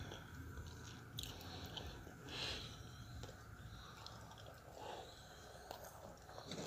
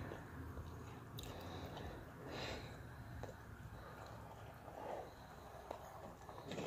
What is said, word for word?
(no speech)